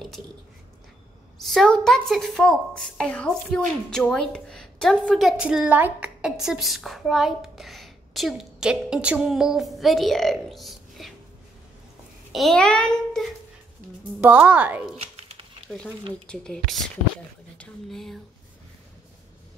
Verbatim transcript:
So that's it, folks. I hope you enjoyed. Don't forget to like and subscribe to get into more videos. And bye. First, let me take a screenshot for the thumbnail.